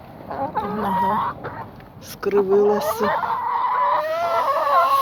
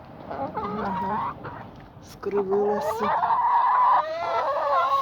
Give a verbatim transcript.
Нога скривилася.